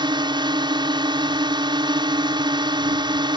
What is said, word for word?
(no speech)